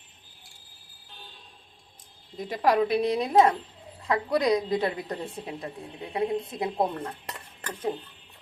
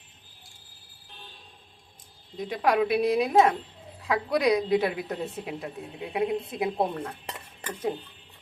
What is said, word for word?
দুইটা পাউরুটি নিয়ে নিলাম, ভাগ করে দুইটার ভিতরে চিকেনটা দিয়ে দেবে। এখানে কিন্তু চিকেন কম না, বুঝছেন।